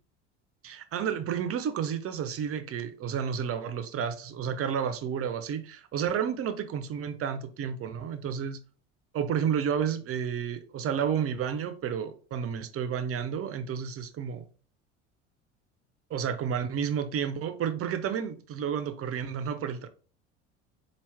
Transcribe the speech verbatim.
Ándale, porque incluso cositas así de que, o sea, no sé, lavar los trastes o sacar la basura o así, o sea, realmente no te consumen tanto tiempo, ¿no? Entonces, o por ejemplo, yo a veces, eh, o sea, lavo mi baño, pero cuando me estoy bañando, entonces es como, o sea, como al mismo tiempo, por- porque, también, pues luego ando corriendo, ¿no? Por el trabajo.